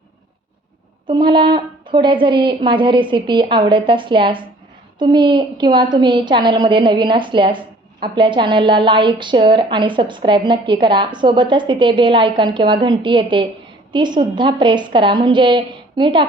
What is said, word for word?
तुम्हाला थोड्या जरी माझ्या रेसिपी आवडत असल्यास तुम्ही किंवा तुम्ही चॅनलमध्ये नवीन असल्यास आपल्या चॅनलला लाईक, शेअर आणि सबस्क्राईब नक्की करा. सोबतच तिथे बेल आयकॉन किंवा घंटी येते ती सुद्धा प्रेस करा, म्हणजे मी टाक